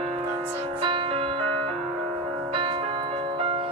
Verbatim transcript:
(no speech)